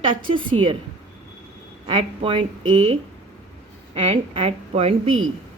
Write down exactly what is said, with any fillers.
touches here at point A and at point B.